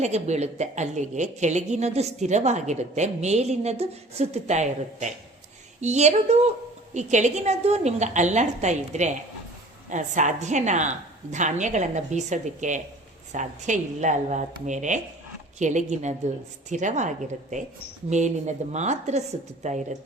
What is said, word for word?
ಕೆಳಗೆ ಬೀಳುತ್ತೆ ಅಲ್ಲಿಗೆ ಕೆಳಗಿನದು ಸ್ಥಿರವಾಗಿರುತ್ತೆ, ಮೇಲಿನದು ಸುತ್ತುತ್ತಾ ಇರುತ್ತೆ. ಈ ಎರಡು ಈ ಕೆಳಗಿನದು ನಿಮ್ಗೆ ಅಲ್ಲಾಡ್ತಾ ಇದ್ರೆ ಸಾಧ್ಯನಾ ಧಾನ್ಯಗಳನ್ನು ಬೀಸೋದಕ್ಕೆ? ಸಾಧ್ಯ ಇಲ್ಲ ಅಲ್ವಾ ಆದ್ಮೇಲೆ. ಕೆಳಗಿನದು ಸ್ಥಿರವಾಗಿರುತ್ತೆ, ಮೇಲಿನದು ಮಾತ್ರ ಸುತ್ತುತ್ತಾ ಇರುತ್ತೆ.